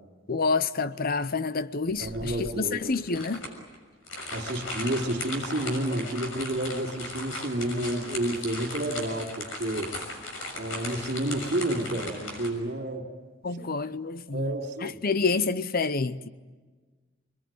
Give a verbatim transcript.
o Oscar pra Fernanda Torres. A Acho que esse Fernanda você Torres. assistiu, né? Assisti, assisti no cinema, eu tive o privilégio de assistir no cinema, né? E foi muito legal, porque ah, no cinema o filme é diferente, né? Concordo, assim. É, A sim. experiência é diferente.